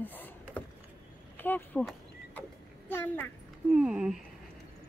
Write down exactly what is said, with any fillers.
Careful. Yama. Hmm.